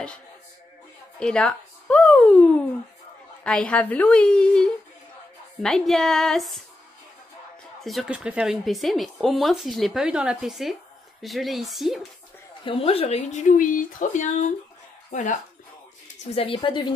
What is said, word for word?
Et là, ouh, I have Louis, my bias. C'est sûr que je préfère une P C, mais au moins si je l'ai pas eu dans la P C, je l'ai ici. Et au moins j'aurais eu du Louis, trop bien. Voilà. Si vous n'aviez pas deviné